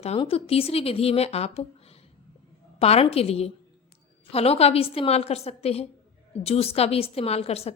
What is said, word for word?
हूँ। तो तीसरी विधि में आप पारण के लिए फलों का भी इस्तेमाल कर सकते हैं, जूस का भी इस्तेमाल कर सकते हैं।